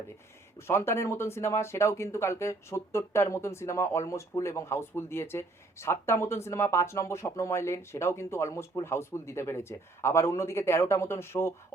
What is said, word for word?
সন্তানের মতন সিনেমা, সেটাও কিন্তু কালকে সত্তরটার মতন সিনেমা অলমোস্ট ফুল এবং হাউসফুল দিয়েছে। সাতটা মতন সিনেমা পাঁচ নম্বর স্বপ্নময় লেন, সেটাও কিন্তু অলমোস্ট ফুল হাউসফুল দিতে পেরেছে। আবার অন্যদিকে তেরোটা মতন শো